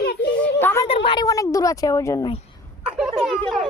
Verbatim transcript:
আমাদের বাড়ি অনেক দূর আছে ওই জন্যই।